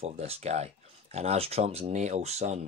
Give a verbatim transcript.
of this guy. And as Trump's NATO son,